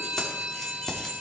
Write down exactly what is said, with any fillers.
(no speech)